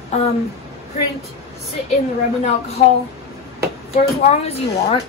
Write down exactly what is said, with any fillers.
um, print sit in the rubbing alcohol for as long as you want.